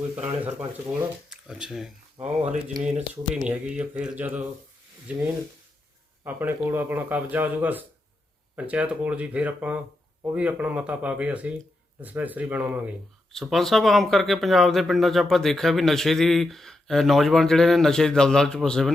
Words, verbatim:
ਕੋਈ ਪੁਰਾਣੇ ਸਰਪੰਚ ਕੋਲ। ਅੱਛਾ ਜੀ। ਹਾਂ ਉਹ ਹਲੇ ਜ਼ਮੀਨ ਛੁੱਟੀ ਨਹੀਂ ਹੈਗੀ ਜੀ। ਫਿਰ ਜਦੋਂ ਜ਼ਮੀਨ ਆਪਣੇ ਕੋਲ ਆਪਣਾ ਕਬਜ਼ਾ ਆ ਜਾਊਗਾ ਪੰਚਾਇਤ ਕੋਲ ਜੀ, ਫਿਰ ਆਪਾਂ ਉਹ ਵੀ ਆਪਣਾ ਮਤਾ ਪਾ ਕੇ ਅਸੀਂ ਡਿਸਪੈਂਸਰੀ ਬਣਾਵਾਂਗੇ। ਸਰਪੰਚ ਸਾਹਿਬ, ਆਮ ਕਰਕੇ ਪੰਜਾਬ ਦੇ ਪਿੰਡਾਂ 'ਚ ਆਪਾਂ ਦੇਖਿਆ ਵੀ ਨਸ਼ੇ ਦੀ ਨੌਜਵਾਨ ਜਿਹੜੇ ਨੇ ਨਸ਼ੇ ਦੀ ਦਲਦਲ 'ਚ ਫਸੇ